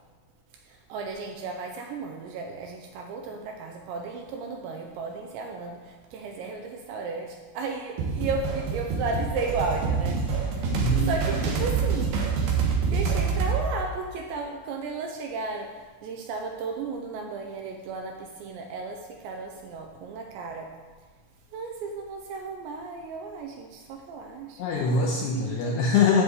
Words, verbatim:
Olha, gente, já vai se arrumando, já, a gente tá voltando pra casa, podem ir tomando banho, podem se arrumando, porque é reserva do restaurante. Aí, e eu, eu finalizei o áudio, né? Só que, tipo assim, deixei pra lá, porque tava, quando elas chegaram, a gente tava todo mundo na banheira, lá na piscina, elas ficaram assim, ó, com uma cara. Ah, vocês não vão se arrumar. E eu, ai, gente, só relaxa. Ah, eu vou assim, tá ligado?